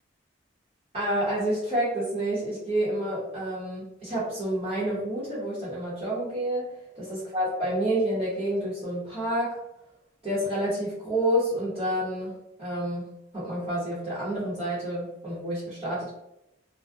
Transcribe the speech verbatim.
Äh, also ich track das nicht. Ich gehe immer, ähm, ich habe so meine Route, wo ich dann immer joggen gehe. Das ist quasi bei mir hier in der Gegend durch so einen Park. Der ist relativ groß und dann ähm, hat man quasi auf der anderen Seite, von wo ich gestartet